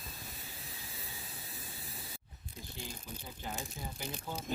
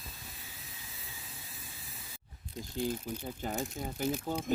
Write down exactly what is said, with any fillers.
Kasi kung sa chart, kaya kanya po